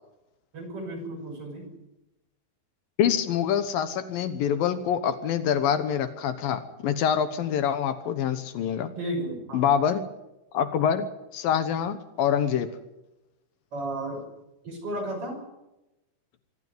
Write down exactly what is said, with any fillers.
बिल्कुल बिल्कुल पूछो जी। इस मुगल शासक ने बीरबल को अपने दरबार में रखा था। मैं चार ऑप्शन दे रहा हूं आपको, ध्यान से सुनिएगा। बाबर, अकबर, शाहजहां, औरंगजेब। किसको रखा था?